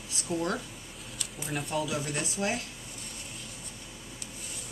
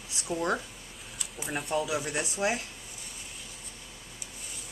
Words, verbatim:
score. We're going to fold over this way.